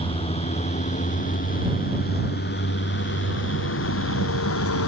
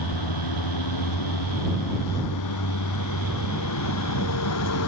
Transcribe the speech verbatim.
(no speech)